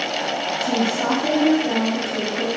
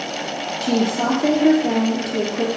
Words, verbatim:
To soften your film to a quick